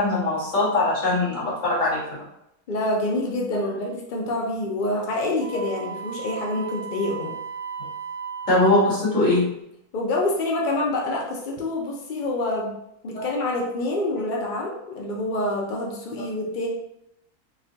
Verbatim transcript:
من المنصات علشان أبقى أتفرّج عليه وكده. لا جميل جدًا والولاد استمتعوا بيه، وعائلي كده يعني ما فيهوش أي حاجة ممكن تضايقهم. طب هو قصته إيه؟ وجو السينما كمان بقى لأ قصته بُصّي هو بيتكلم عن اتنين ولاد عم، اللي هو طه دسوقي والتاني